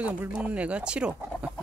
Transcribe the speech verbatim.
물 먹는 애가 칠 호.